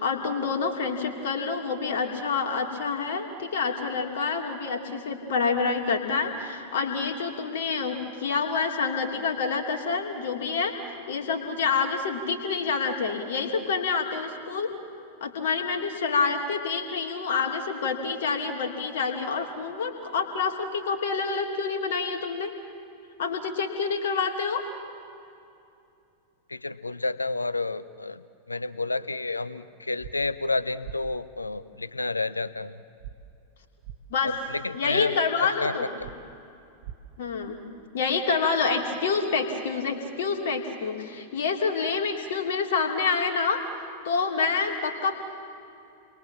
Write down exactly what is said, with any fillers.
और तुम दोनों फ्रेंडशिप कर लो, वो भी अच्छा अच्छा है, ठीक है, अच्छा लड़का है, वो भी अच्छे से पढ़ाई वढ़ाई करता है। और ये जो तुमने किया हुआ है संगति का गलत असर जो भी है, ये सब मुझे आगे से दिख नहीं जाना चाहिए। यही सब करने आते हो स्कूल? और तुम्हारी मैंने शरारतें देख रही हूँ आगे से बढ़ती जा रही है, बढ़ती जा रही है। और होमवर्क और क्लासवर्क की कॉपी अलग अलग क्यों नहीं बनाई है तुमने? और मुझे चेक क्यों नहीं करवाते हो? टीचर भूल जाता है, और अ, मैंने बोला कि हम खेलते हैं पूरा दिन, तो अ, लिखना रह जाता है। बस और लेकिन यही मैं करवा लो दूसरा तुम। हम्म यही करवा लो, एक्सक्यूज पे एक्सक्यूज, एक्सक्यूज पे एक्सक्यूज। ये सब लेम एक्सक्यूज मेरे सामने आए ना, तो मैं पक्का